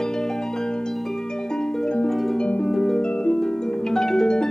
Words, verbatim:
(no speech)